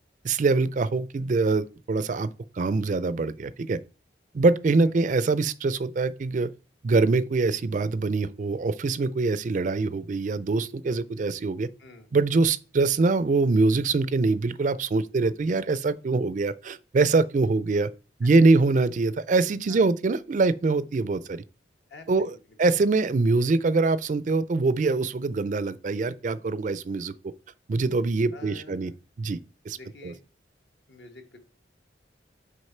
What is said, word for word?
इस लेवल का हो कि द थोड़ा-सा आपको काम ज़्यादा बढ़ गया, ठीक है? बट कहीं न कहीं ऐसा भी स्ट्रेस होता है कि ग घर में कोई ऐसी बात बनी हो, ऑफ़िस में कोई ऐसी लड़ाई हो गई या दोस्तों के से कुछ ऐसी हो गया, हुँ, बट जो स्ट्रेस ना वो म्यूज़िक सुन के नहीं, बिल्कुल आप सोचते रहते हो, यार ऐसा क्यों हो गया? वैसा क्यों हो गया? ये नहीं होना चाहिए था। ऐसी चीज़ें हाँ, होती है ना, लाइफ़ में होती है बहुत सारी। तो एब्सोल्युटली। ऐसे में म्यूज़िक अगर आप सुनते हो तो वो भी उस वक़्त गंदा लगता है, यार क्या करूँगा इस म्यूज़िक को? मुझे तो अभी ये अ, परेशानी। जी, इसमें देखिए थोड़ा-सा। म्यूज़िक